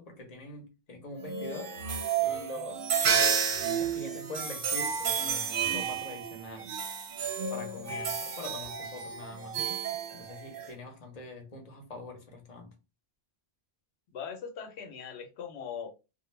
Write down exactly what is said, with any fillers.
porque tienen, tienen como un vestidor y los, los clientes pueden vestir con ropa tradicional para comer, para tomarse fotos nada más. Entonces sí, tiene bastantes puntos a favor ese restaurante. Va, eso está genial. Es como